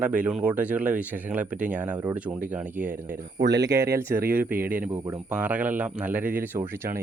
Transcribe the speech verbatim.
Balloon കോട്ടേജുകളുടെ വിശേഷങ്ങളെപ്പറ്റി ഞാൻ അവരോട് ചൂണ്ടിക്കാണിക്കുകയായിരുന്നു. ഉള്ളിൽ കയറിയാൽ ചെറിയൊരു പേടി അനുഭവപ്പെടും. പാറകളെല്ലാം നല്ല രീതിയിൽ ശോഷിച്ചാണ്